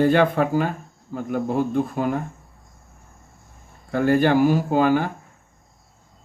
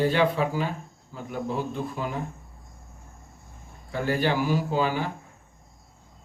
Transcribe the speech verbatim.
कलेजा फटना मतलब बहुत दुख होना, कलेजा मुंह को आना,